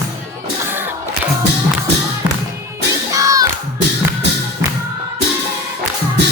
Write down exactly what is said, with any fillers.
(no speech)